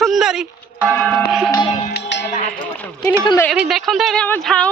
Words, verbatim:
सुंदरी सुंदर देखते झाऊ